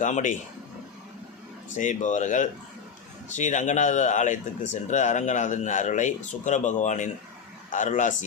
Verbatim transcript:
comedy செய்பவர்கள் ஸ்ரீ ரங்கநாதர் ஆலயத்துக்கு சென்று அரங்கநாதரின் அருளை சுக்கிர பகவானின் அருளாசி